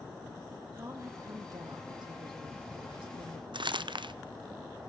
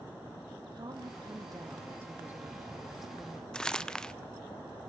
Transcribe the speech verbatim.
How we adapt to the world has been